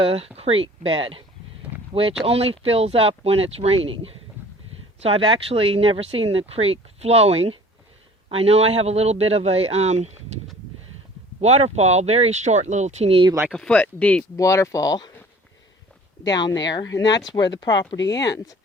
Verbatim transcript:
a creek bed, which only fills up when it's raining. So I've actually never seen the creek flowing. I know I have a little bit of a um, waterfall, very short, little teeny, like a foot deep waterfall down there, and that's where the property ends.